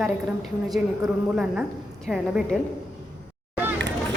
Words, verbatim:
कार्यक्रम ठेवणं जेणेकरून मुलांना खेळायला भेटेल.